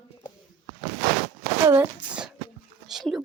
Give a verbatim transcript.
Evet. Şimdi